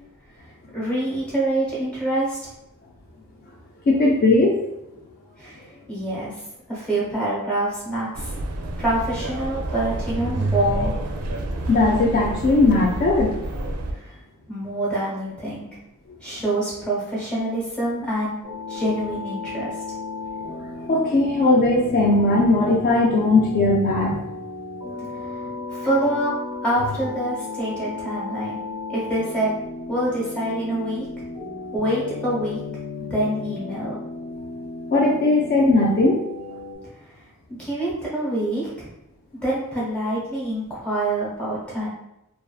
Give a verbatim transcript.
Reiterate interest? Keep it brief. Yes, a few paragraphs max. Professional, but you know, warm. Does it actually matter? More than you think. Shows professionalism and genuine interest. Okay, always send one. What if I don't hear back? Follow up after the stated timeline. If they said, we'll decide in a week, wait a week, then email. What if they said nothing? Give it a week, then politely inquire about time.